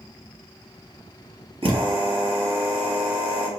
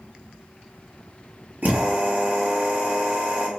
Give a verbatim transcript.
(no speech)